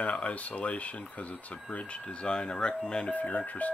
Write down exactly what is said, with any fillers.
isolation because it's a bridge design. I recommend if you're interested